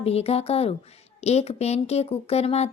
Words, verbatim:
ભેગા કરો. એક પેન કે કુકરમાં